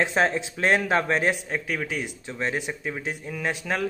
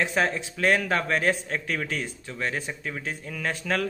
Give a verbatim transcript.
Next, I explain the various activities. जो various activities in national